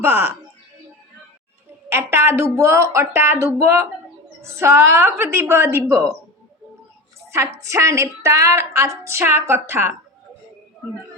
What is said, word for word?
বা এটা দুব ওটা দুব সব দিব দিব সাচ্চা নেতার আচ্ছা কথা